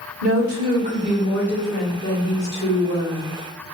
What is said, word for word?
No two could be more different than these two were.